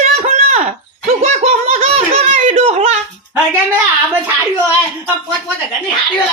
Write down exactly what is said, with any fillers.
તે ખોના તું કોઈ કોમ માં તો કરે ઈ ડોહલા હા કે મે આ બે છાડ્યો હે પોત પોત ઘરની હાડ્યો